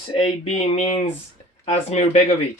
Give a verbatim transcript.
A B means Asmir Begovic.